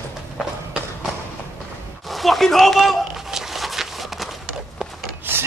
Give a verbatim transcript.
Fucking hobo!